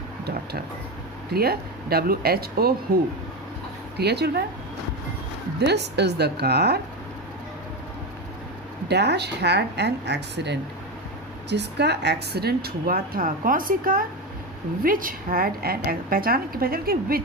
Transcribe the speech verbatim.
daughter. Clear? W H O, who. Clear, children? This is the car dash had an accident. जिसका accident हुआ था. कौन सी car? Which had an, पहचान पहचान के which